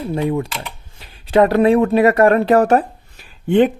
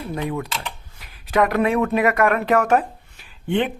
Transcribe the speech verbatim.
नहीं उठता। स्टार्टर नहीं उठने का कारण क्या होता है? एक